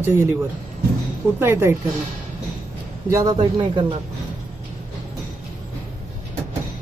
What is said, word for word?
चाहिए लीवर, उतना ही टाइट करना, ज्यादा टाइट नहीं करना।